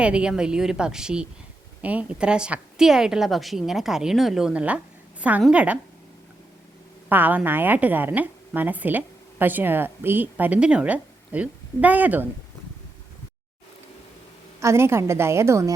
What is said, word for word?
അധികം വലിയൊരു പക്ഷി ഇത്ര ശക്തിയായിട്ടുള്ള പക്ഷി ഇങ്ങനെ കരയണമല്ലോ എന്നുള്ള സങ്കടം പാവം നായാട്ടുകാരന് മനസ്സിൽ പശു ഈ പരുന്തിനോട് ഒരു ദയ തോന്നി. അതിനെ കണ്ട് ദയ തോന്നി